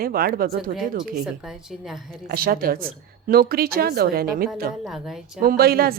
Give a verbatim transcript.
वाट बघत होते दोघेही. अशातच नोकरीच्या दौऱ्यानिमित्त मुंबईला